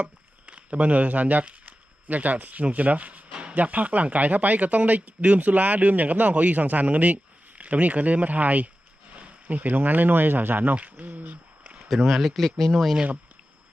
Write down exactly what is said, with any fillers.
แต่บันเทิงสารอยากอยากจะหนุ่มจะเนาะอยากพักร่างกายถ้าไปก็ต้องได้ดื่มสุราดื่มอย่างกับน้องเขาอีกสังสรรค์กันอีกแต่วันนี้ก็เลยมาถ่ายนี่เป็นโรงงานเล็กน้อยสาวสารเนาะเป็นโรงงานเล็กๆน้อยๆเนี่ยครับ